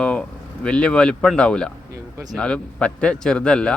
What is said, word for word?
വലിയ വലിപ്പം ഉണ്ടാവില്ല, എന്നാലും പറ്റ ചെറുതല്ല.